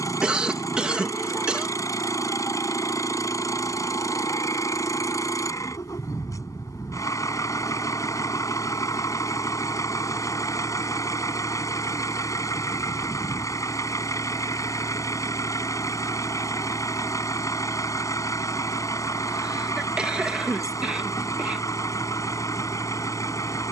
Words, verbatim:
(no speech)